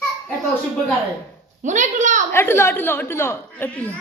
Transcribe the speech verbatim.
এত অসুখ করে মনে একটু লো একটু লো একটু লো একটু লো একটু লো